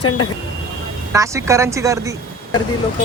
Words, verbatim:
नाशिककरांची गर्दी गर्दी लोक